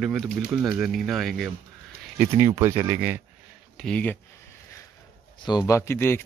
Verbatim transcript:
में तो बिल्कुल नज़र नहीं ना आएंगे, अब इतनी ऊपर चले गए हैं। ठीक है, सो बाकी देख